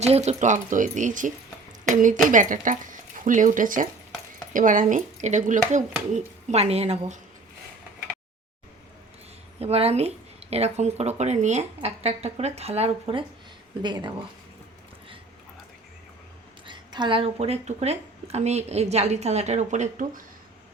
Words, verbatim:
যেহেতু টক দই দিয়েছি এমনিতেই ব্যাটারটা ফুলে উঠেছে। এবার আমি এটাগুলোকে বানিয়ে নেব। এবার আমি এরকম করে করে নিয়ে একটা একটা করে থালার উপরে দিয়ে দেব। থালার উপরে একটু করে আমি এই জালি থালাটার উপরে একটু